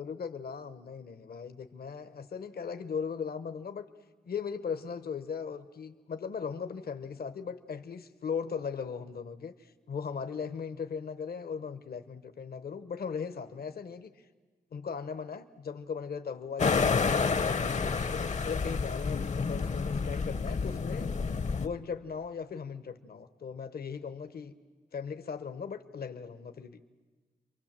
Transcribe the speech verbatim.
जोरू का गुलाम, नहीं, नहीं, नहीं भाई देख मैं ऐसा नहीं कह रहा कि जोरू का गुलाम बनूँगा बट ये मेरी पर्सनल चॉइस है और कि मतलब मैं रहूँगा अपनी फैमिली के साथ ही बट एट लीस्ट फ्लोर तो अलग-अलग हो हम दोनों के। वो हमारी लाइफ में इंटरफेयर ना करें और मैं उनकी लाइफ में इंटरफेयर ना करूँ बट हम रहें साथ में। ऐसा नहीं है कि उनको आना मना है, जब उनका मन करे तब वो आ अगर कहीं जा रहे हैं स्पेंड करना है तो उसमें वो इंटरप्ट ना हो या फिर हम इंटरप्ट ना हो। तो मैं तो यही कहूँगा कि फैमिली के साथ रहूँगा बट अलग-अलग रहूँगा फिर भी।